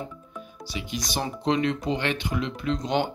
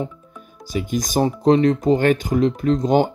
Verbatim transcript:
c'est qu'ils sont connus pour être le plus grand